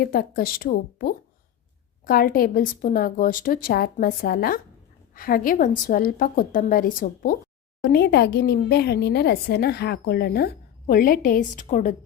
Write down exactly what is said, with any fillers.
ತಕ್ಕಷ್ಟು ಉಪ್ಪು, ಕಾಲು table spoon ಆಗುವಷ್ಟು ಚಾಟ್ ಮಸಾಲ, ಹಾಗೆ ಒಂದು ಸ್ವಲ್ಪ ಕೊತ್ತಂಬರಿ ಸೊಪ್ಪು. ಕೊನೆಯದಾಗಿ ನಿಂಬೆ ಹಣ್ಣಿನ ರಸನ ಹಾಕೊಳ್ಳೋಣ. ಒಳ್ಳೆ ಟೇಸ್ಟ್ ಕೊಡುತ್ತೆ.